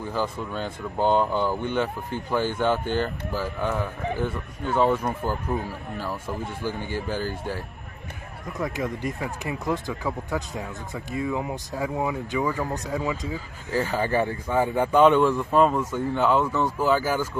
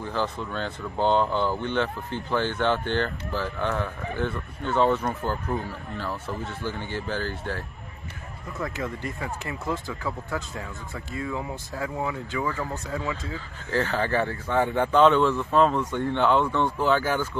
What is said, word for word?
We hustled, ran to the ball. Uh, we left a few plays out there, but uh, there's, there's always room for improvement, you know, so we're just looking to get better each day. It looked like uh, the defense came close to a couple touchdowns. Looks like you almost had one and George almost had one too. Yeah, I got excited. I thought it was a fumble, so, you know, I was going to score. I got to score.